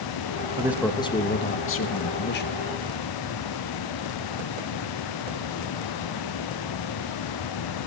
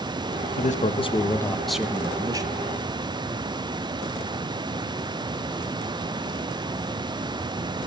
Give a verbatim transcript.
For this purpose, we live out a certain definition.